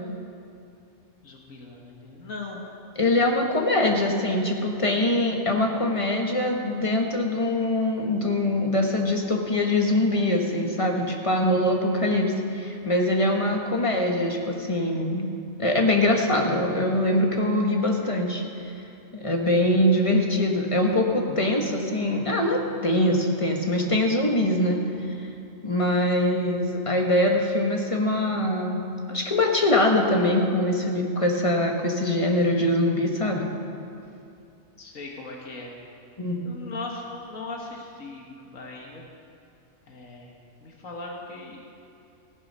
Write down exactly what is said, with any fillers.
Ele é uma comédia, assim, tipo, tem... É uma comédia dentro de um, de um- dessa distopia de zumbi, assim, sabe? Tipo, ah, rolou apocalipse. Mas ele é uma comédia, tipo assim... É, é bem engraçado. Eu, eu lembro que eu ri bastante. É bem divertido. É um pouco tenso, assim. Ah, não é tenso, tenso, mas tem os zumbis, né? Mas a ideia do filme é ser uma. Acho que uma tirada também com esse, com essa, com esse gênero de zumbi, sabe? Hum.